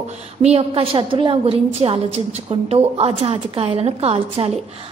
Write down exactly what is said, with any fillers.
మీ యొక్క శత్రువుల గురించి ఆలోచించుకుంటూ ఆ జాజికాయలను కాల్చాలి.